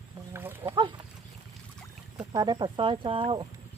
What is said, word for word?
โอ้ยจะพาได้ปลาสร้อยเจ้า